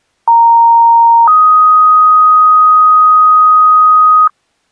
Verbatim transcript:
(no speech)